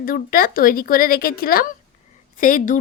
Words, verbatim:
দুধটা তৈরি করে রেখেছিলাম সেই দুধ